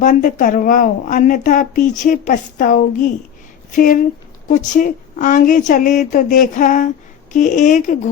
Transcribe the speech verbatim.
बंद करवाओ, अन्यथा पीछे पछताओगी। फिर कुछ आगे चले तो देखा कि एक